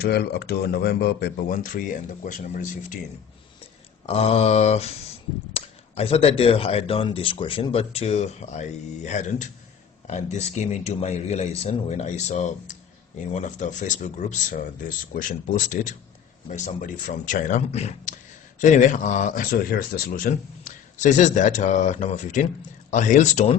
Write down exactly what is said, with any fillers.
twelfth October November, paper one three, and the question number is fifteen. Uh, I thought that uh, I had done this question, but uh, I hadn't, and this came into my realization when I saw in one of the Facebook groups uh, this question posted by somebody from China. So anyway, uh, so here's the solution. So it says that uh, number fifteen, a hailstone